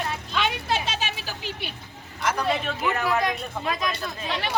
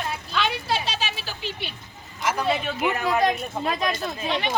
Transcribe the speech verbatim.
આ રીત કરતા હતા અમે તો પી પી આ તમે જો કેડા વાળે એટલે ખબર પડે તમને